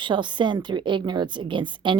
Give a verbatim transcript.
shall sin through ignorance against any